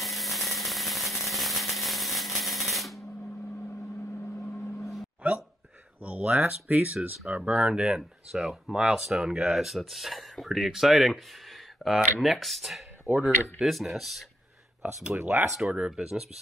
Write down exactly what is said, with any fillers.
Well, the last pieces are burned in, so milestone, guys. That's pretty exciting. Uh, next order of business, possibly last order of business,